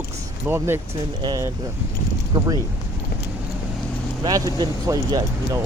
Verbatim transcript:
Norm Nixon and uh, Kareem. Magic didn't play yet, you know.